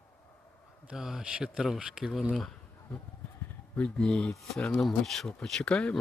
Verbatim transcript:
Да, ще трошки воно видніється. Ну ми що, почекаємо?